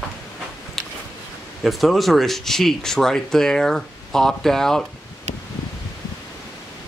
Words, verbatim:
If those are his cheeks right there, popped out,